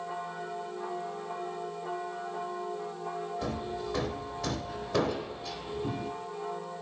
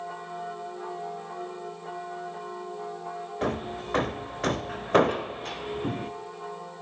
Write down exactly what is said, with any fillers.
(no speech)